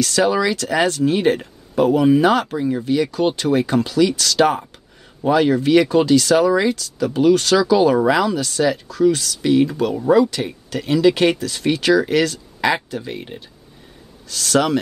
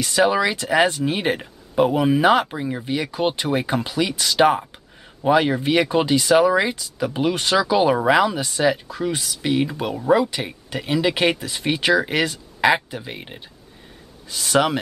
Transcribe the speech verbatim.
Decelerates as needed, but will not bring your vehicle to a complete stop. While your vehicle decelerates, the blue circle around the set cruise speed will rotate to indicate this feature is activated. Summit.